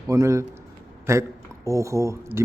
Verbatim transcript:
오늘 백오 호